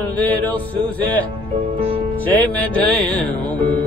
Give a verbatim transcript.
Little Susie, take me to him.